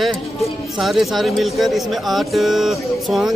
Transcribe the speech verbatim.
सारे सारे मिलकर इसमें आठ स्वांग